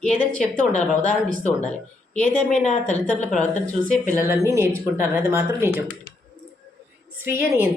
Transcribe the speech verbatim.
ఏదైనా చెప్తూ ఉండాలి, ఉదాహరణ ఇస్తూ ఉండాలి. ఏదేమైనా తల్లిదండ్రుల ప్రవర్తన చూసే పిల్లలన్నీ నేర్చుకుంటారు, అది మాత్రం నిజం. స్వీయ నియంత్రణ.